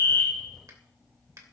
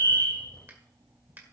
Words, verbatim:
(no speech)